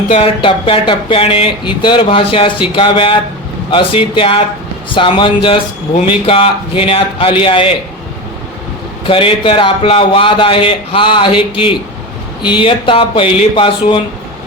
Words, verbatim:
नंतर टप्प्याटप्प्याने इतर भाषा शिकाव्यात अशी त्यात सामंजस भूमिका घेण्यात आली आहे। खरे तर आपला वाद आहे हा आहे की इयत्ता पहिलीपासून